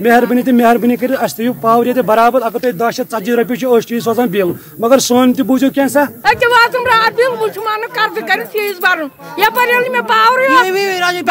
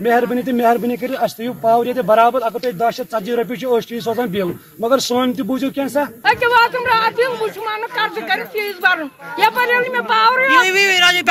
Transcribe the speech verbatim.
मेहरबानी तो मेहरबानी कर पावर ये बराबर अगर तुम दह शत ती रुपये टी सोजान बिल मगर सोन तू बूझो क्या सा